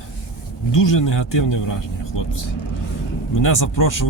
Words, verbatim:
Дуже негативне враження, хлопці. Мене запрошували